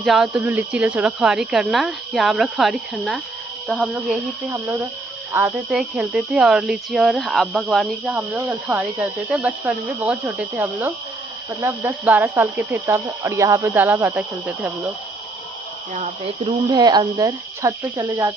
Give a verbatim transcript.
जाओ तुम लोग लीची ले रखवारी करना या आम रखवारी करना। तो हम लोग यहीं पे हम लोग आते थे, खेलते थे और लीची और आम बागवानी का हम लोग रखवारी करते थे। बचपन में बहुत छोटे थे हम लोग, मतलब दस बारह साल के थे तब। और यहाँ पे दाला भाता खेलते थे हम लोग। यहाँ पे एक रूम है अंदर, छत पे चले जाते